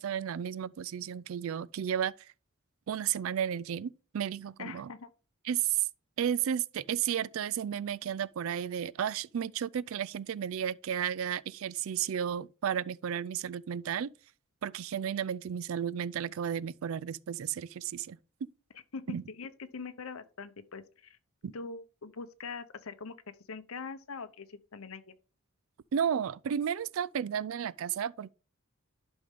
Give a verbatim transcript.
estaba en la misma posición que yo, que lleva una semana en el gym, me dijo como, es, es este, es cierto ese meme que anda por ahí de, "Ash, me choca que la gente me diga que haga ejercicio para mejorar mi salud mental, porque genuinamente mi salud mental acaba de mejorar después de hacer ejercicio." Sí, es que sí mejora bastante. Pues, ¿tú buscas hacer como que ejercicio en casa o quieres ir también allí? No, primero estaba pensando en la casa, porque